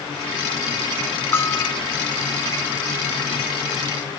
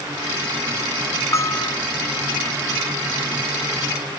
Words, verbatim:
(no speech)